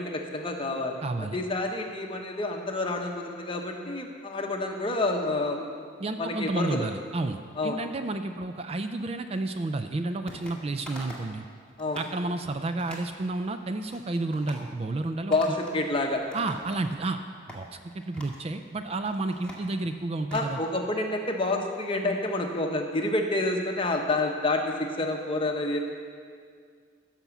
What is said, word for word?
ఖచ్చితంగా కావాలి. కావాలి. ప్రతిసారి టీమ్ అనేది అందరూ రావడం కుదరదు కాబట్టి ఆడుకోవడానికి కూడా ఆహ్, ఎంతో మనకి కొంతమందుండాలి. కుదరదు. అవును. అవును. ఏంటంటే మనకిప్పుడు ఒక ఐదుగురైనా కనీసం ఉండాలి. ఏంటంటే ఒక చిన్న ప్లేస్ ఉందనుకోండి. అవును. అక్కడ మనం సరదాగా ఆడేసుకుందామన్నా కనీసం ఒక ఐదుగురుండాలి. ఒక బౌలర్ ఉండాలి. ఒక బాక్స్ క్రికెట్ లాగా. ఆ! అలాంటిది. ఆ! బాక్స్ క్రికెట్లు ఇప్పుడొచ్చాయి. బట్ అలా మనకి ఇంటి దగ్గర ఎక్కువగా ఆ! ఉంటాయి కదా! ఒకప్పుడేంటంటే బాక్స్ క్రికెట్ అంటే మనకు ఒక గిరి పెట్టేసేసుకొని ఆహ్, దా దాటి సిక్స్ అనో, ఫోర్ అనో